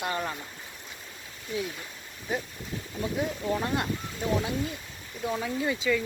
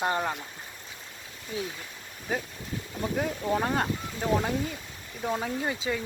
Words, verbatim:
തകളാണ് ഇരിക്കും. ഇത് നമുക്ക് ഉണങ്ങാം. ഇത് ഉണങ്ങി ഇത് ഉണങ്ങി വെച്ച് കഴിഞ്ഞാൽ